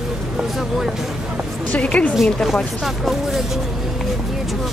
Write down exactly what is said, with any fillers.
За волю. Що, яких змін ти хочеш? Ставка уряду і діючого